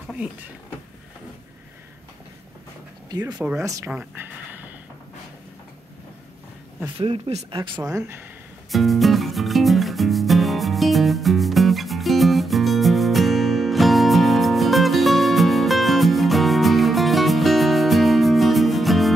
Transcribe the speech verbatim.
Quaint. Beautiful restaurant. The food was excellent.